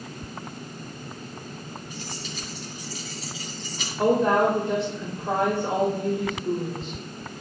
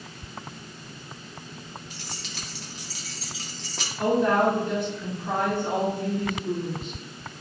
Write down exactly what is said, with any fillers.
O thou who dost comprise all beauty's boons,